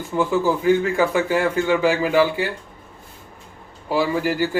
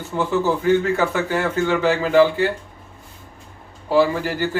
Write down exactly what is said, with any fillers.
समोसों को फ्रीज भी कर सकते हैं फ्रीज़र बैग में डाल के। और मुझे जितने